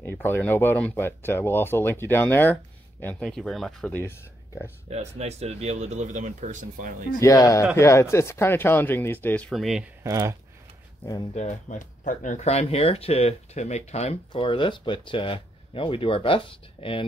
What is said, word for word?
You probably know about them, but uh, we'll also link you down there. And thank you very much for these, guys. Yeah, it's nice to be able to deliver them in person finally. So. Yeah, yeah, it's it's kind of challenging these days for me uh, and uh, my partner in crime here to to make time for this, but uh, you know, we do our best. And